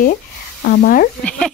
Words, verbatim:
আমার